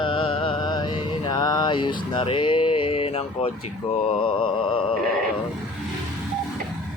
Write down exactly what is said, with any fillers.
Ay, ayos na rin ang kotse ko.